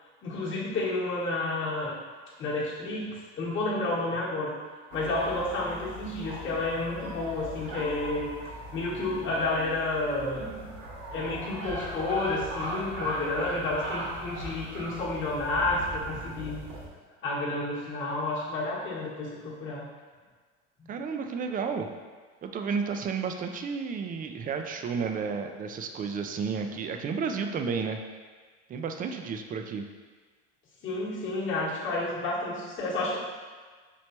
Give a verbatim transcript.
Inclusive tem uma na, na Netflix, eu não vou lembrar o nome agora, mas é algo que eu gostava muito esses dias, que ela é muito boa, assim, que é meio que a galera é meio que impostor, assim, com a grana, e elas têm que fingir que não são milionários pra conseguir a grana no final. Acho que vale a pena depois você procurar. Caramba, que legal! Eu tô vendo que tá saindo bastante reality show, né? né, Dessas coisas assim aqui. Aqui no Brasil também, né? Tem bastante disso por aqui. Sim, sim, reality faz bastante sucesso. Acho,